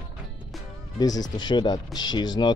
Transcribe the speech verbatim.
This is to show that she's not